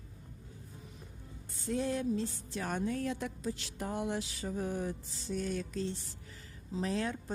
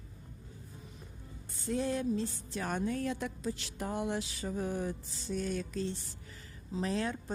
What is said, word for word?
Це містяни, я так почитала, що це якийсь мер